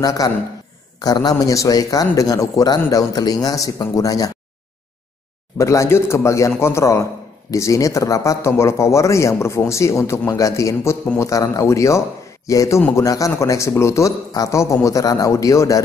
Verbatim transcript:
gunakan karena menyesuaikan dengan ukuran daun telinga si penggunanya. Berlanjut ke bagian kontrol. Di sini terdapat tombol power yang berfungsi untuk mengganti input pemutaran audio, yaitu menggunakan koneksi Bluetooth atau pemutaran audio dari